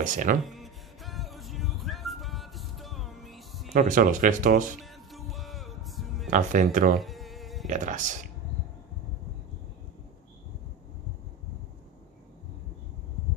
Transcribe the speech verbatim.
ese, ¿no? Lo que son los gestos. Al centro y atrás.